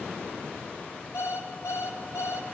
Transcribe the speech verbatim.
(no speech)